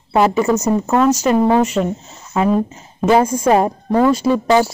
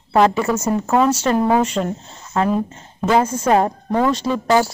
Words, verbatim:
particles in constant motion, and gases are mostly perfect